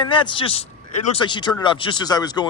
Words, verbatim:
And that's just, it looks like she turned it off just as I was going